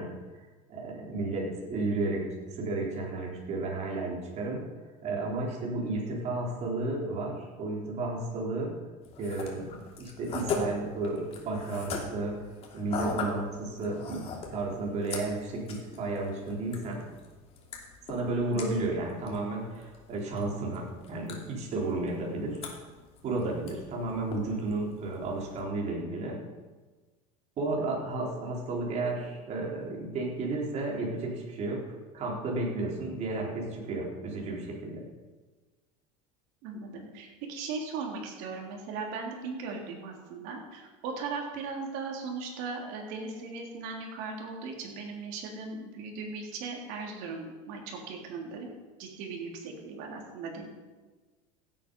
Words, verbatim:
Millet yürüyerek sigara içenler çıkıyor, ben haylayla çıkarım. Ama işte bu irtifa hastalığı var. O irtifa hastalığı işte ishal, baş ağrısı, mide bulantısı tarzında böyle yerleşik irtifaya alışkın değilsen sana böyle vurabiliyor yani tamamen şansına. Yani hiç de vurmayabilir, vurabilir. Tamamen vücudunun alışkanlığıyla ilgili. O hastalık eğer e, denk gelirse yapacak hiçbir şey yok. Kampta bekliyorsun, diğer herkes çıkıyor üzücü bir şekilde. Anladım. Peki şey sormak istiyorum. Mesela ben de Bingöl'lüyüm aslında. O taraf biraz daha sonuçta deniz seviyesinden yukarıda olduğu için benim yaşadığım, büyüdüğüm ilçe Erzurum'a çok yakındır. Ciddi bir yüksekliği var aslında değil mi?